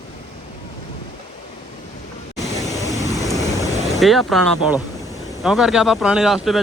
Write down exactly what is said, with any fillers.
ਇਹ ਆ ਪੁਰਾਣਾ ਪੁਲ, ਕਿਉਂ ਕਰਕੇ ਆਪਾਂ ਪੁਰਾਣੇ ਰਸਤੇ ਵਿੱਚ